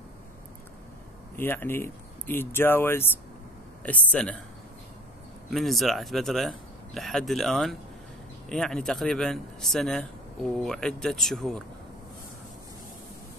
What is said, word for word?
يعني يتجاوز السنة من زراعة بذرة لحد الآن، يعني تقريبا سنة وعدة شهور.